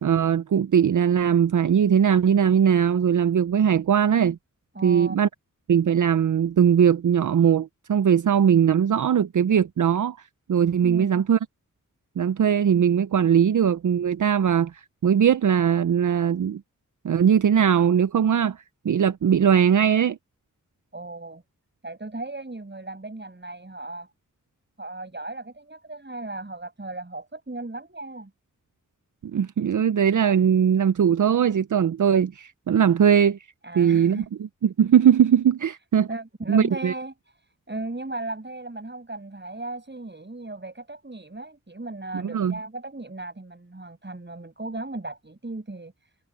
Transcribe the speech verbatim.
ờ, cụ tỷ là làm phải như thế nào như nào như nào, rồi làm việc với hải quan ấy, Ờ, thì ban đầu mình phải làm từng việc nhỏ một, xong về sau mình nắm rõ được cái việc đó rồi thì mình mới ừ, dám thuê. Dám thuê thì mình mới quản lý được người ta và mới biết là là ờ, như thế nào, nếu không á bị lập bị lòe ngay đấy. ồ, tại tôi thấy á, nhiều người làm bên ngành này họ họ giỏi là cái thứ nhất, cái thứ hai là họ gặp thời là họ phất nhanh lắm nha. Ừ, đấy là làm chủ thôi chứ còn tôi vẫn làm thuê À, thì nó làm, làm mình đấy. thuê ừ, nhưng mà làm thuê là mình không cần phải à, suy nghĩ nhiều về cái trách nhiệm ấy, kiểu mình à, Đúng được rồi. giao cái trách nhiệm nào thì mình hoàn thành và mình cố gắng mình đạt chỉ tiêu thì